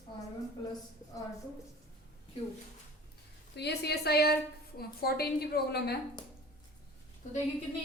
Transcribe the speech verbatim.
Are one plus are two cube. तो ये C S I R fourteen की problem है। तो देखिए कितनी